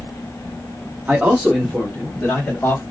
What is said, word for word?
I also informed him that I had offered